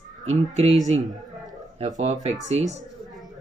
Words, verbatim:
increasing f of x is